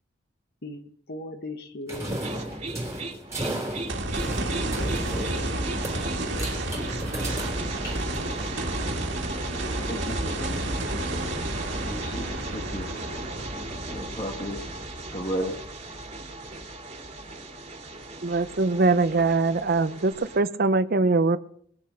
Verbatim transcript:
before this year. Blessings, man of God. Um, this is the first time I came in your room.